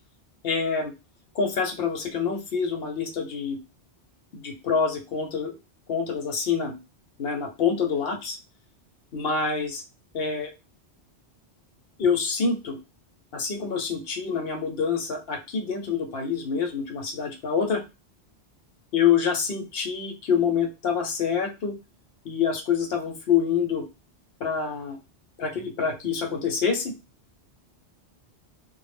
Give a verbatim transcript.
É, confesso para você que eu não fiz uma lista de, de prós e contra, contras assim na, né, na ponta do lápis, mas é, eu sinto, assim como eu senti na minha mudança aqui dentro do país mesmo, de uma cidade para outra, eu já senti que o momento estava certo e as coisas estavam fluindo para que, para que isso acontecesse.